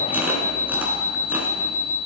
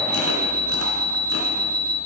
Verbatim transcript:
(no speech)